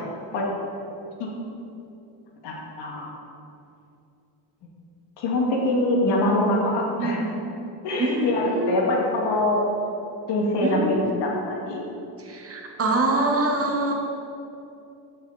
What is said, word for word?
ぱり、きだろうな。基本的に山の中にあるので、やっぱりその神聖な雰囲気だったり。ああ。